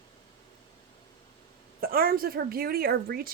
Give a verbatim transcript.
The arms of her beauty are reaching